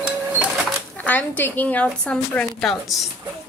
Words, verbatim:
I'm taking out some printouts.